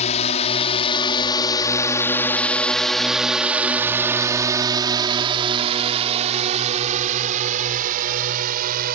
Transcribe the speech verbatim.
(no speech)